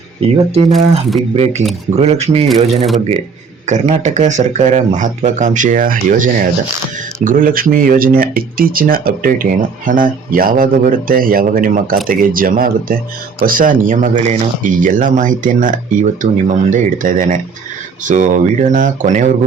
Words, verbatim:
ಇವತ್ತಿನ big breaking Gruhalakshmi ಯೋಜನೆ ಬಗ್ಗೆ. ಕರ್ನಾಟಕ ಸರ್ಕಾರ ಮಹತ್ವಾಕಾಂಕ್ಷೆಯ ಯೋಜನೆಯಾದ ಗೃಹಲಕ್ಷ್ಮಿ ಯೋಜನೆಯ ಇತ್ತೀಚಿನ ಅಪ್ಡೇಟ್ ಏನು, ಹಣ ಯಾವಾಗ ಬರುತ್ತೆ, ಯಾವಾಗ ನಿಮ್ಮ ಖಾತೆಗೆ ಜಮಾ ಆಗುತ್ತೆ, ಹೊಸ ನಿಯಮಗಳೇನು, ಈ ಎಲ್ಲ ಮಾಹಿತಿಯನ್ನು ಇವತ್ತು ನಿಮ್ಮ ಮುಂದೆ ಇಡ್ತಾ ಇದ್ದೇನೆ. ಸೊ ವಿಡಿಯೋನ ಕೊನೆವರೆಗೂ